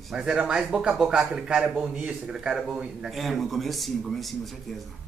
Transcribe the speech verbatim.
Mas era mais boca a boca, aquele cara é bom nisso, aquele cara é bom naquilo. É, no começo sim, no começo sim, com certeza.